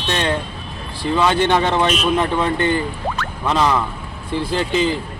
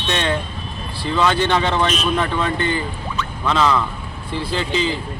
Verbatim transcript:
శివాజీ నగర్ వైపు ఉన్నటువంటి మన సిరిశెట్టి